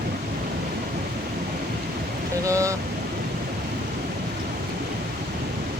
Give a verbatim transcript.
잘 가.